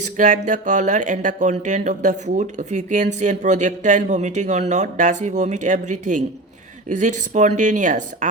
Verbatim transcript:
Describe the color and the content of the food, frequency and projectile vomiting or not. Does he vomit everything? Is it spontaneous?